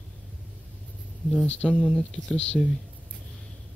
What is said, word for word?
Да, стан монетки красивий.